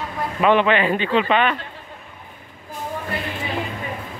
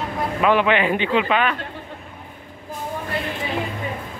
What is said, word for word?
Mau lah pa, hindi cool pa.